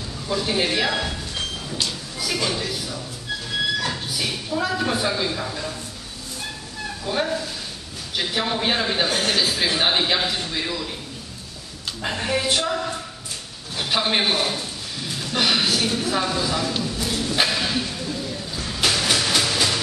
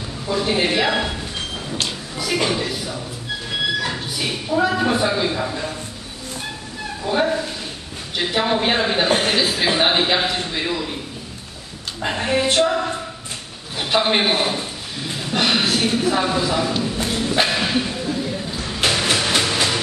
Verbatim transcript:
Portine via? Sì, contessa. Sì, un attimo salgo in camera. Come? Gettiamo via rapidamente le spremutate chiatte superiori. Eh, cioè? Dammi in mano. Sì, salgo, salgo.